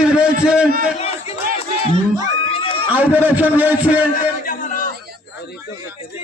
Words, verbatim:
রয়েছে, outer option রয়েছে।